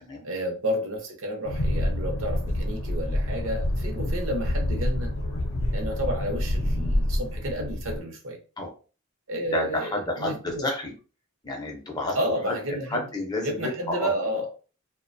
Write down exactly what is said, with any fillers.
تمام. آآ برضه نفس الكلام راح إيه، قال له: "لو تعرف ميكانيكي والّا حاجة." فين وفين لمّا حد جالنا، لإنه يعتبر على وِش ال الصبح كده قبل الفجر بشوية. آه. ده ده آآ حد حد صِحي، يعني أنتم بعتّوا آه، ما إحنا حد جِبنا حد حد لازم جِبنا حد يصحى بقى آه. آه.